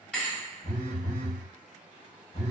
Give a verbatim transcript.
(no speech)